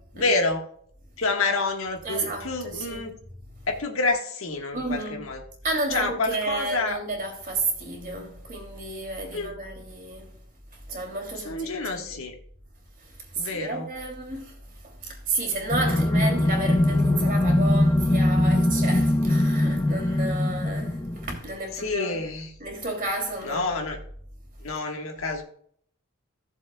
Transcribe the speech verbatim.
vero? Più amarognolo, più, esatto, più sì. mh, è più grassino in mm-hmm. qualche modo. Ha mangiato qualcosa non le dà fastidio, quindi vedi mm. magari insomma molto sottile. sì. Sì, vero? Ed, um, sì, se no altrimenti l'avere un'insalata gonfia, eccetera. Non, non è sì. Nel tuo caso? No, no, no, nel mio caso